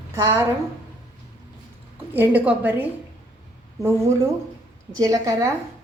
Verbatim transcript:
కారం, ఎండు కొబ్బరి, నువ్వులు, జీలకర్ర,